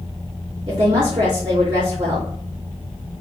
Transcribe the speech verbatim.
If they must rest, they would rest well.